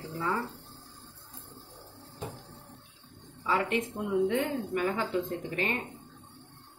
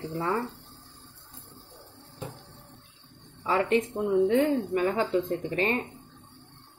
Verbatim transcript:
சேர்த்துக்கலாம். அரை டீஸ்பூன் வந்து மிளகாத்தூள் சேர்த்துக்கிறேன்.